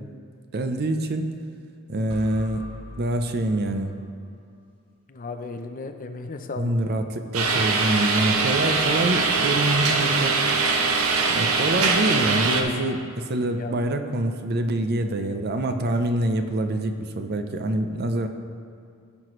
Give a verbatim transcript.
geldiği için ee, daha şeyim yani. Abi eline emeğine sağlık. Rahatlıkla çözdüm. Yani kolay kolay kolay değil yani. Biraz mesela ya, bayrak konusu bile bilgiye dayalı ama tahminle yapılabilecek bir soru belki hani nazar